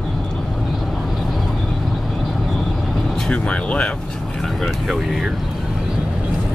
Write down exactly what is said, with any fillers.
to my left, and I'm going to show you here.